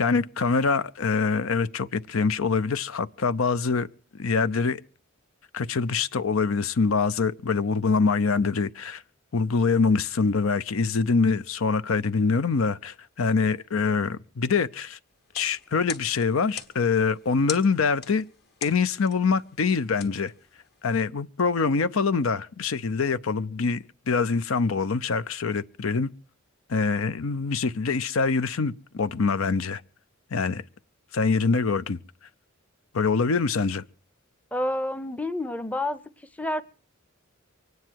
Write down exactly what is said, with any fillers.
Yani kamera e, evet çok etkilemiş olabilir. Hatta bazı yerleri kaçırmış da olabilirsin. Bazı böyle vurgulama yerleri vurgulayamamışsın da belki izledin mi sonra kaydı bilmiyorum da. Yani e, bir de şöyle bir şey var. E, onların derdi en iyisini bulmak değil bence. Hani bu programı yapalım da bir şekilde yapalım. Bir biraz insan bulalım, şarkı söylettirelim. E, bir şekilde işler yürüsün modunda bence. Yani sen yerinde gördün. Böyle olabilir mi sence? Eee, bilmiyorum. Bazı kişiler